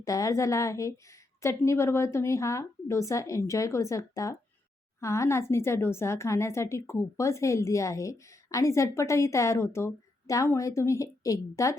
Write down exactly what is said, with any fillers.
तयार झाला आहे. चटणीबरोबर तुम्ही हा डोसा एन्जॉय करू शकता. हा नाचणीचा डोसा खाण्यासाठी खूपच हेल्दी आहे आणि झटपटही तयार होतो. त्यामुळे तुम्ही हे एकदा